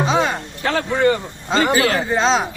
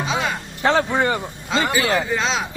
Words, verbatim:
கலப்புழு